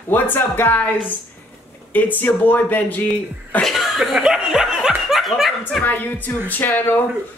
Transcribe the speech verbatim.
What's up, guys? It's your boy Benji. Welcome to my YouTube channel.